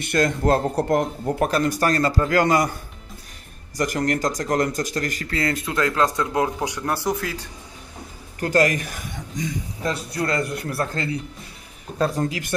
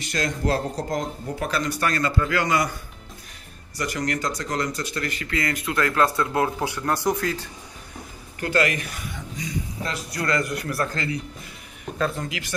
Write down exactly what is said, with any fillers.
Była w opłakanym stanie naprawiona, zaciągnięta cegolem C czterdzieści pięć, tutaj plasterboard poszedł na sufit, tutaj też dziurę żeśmy zakryli karton gipsem.